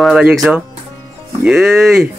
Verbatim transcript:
mga ka-Jigsaw. Yay!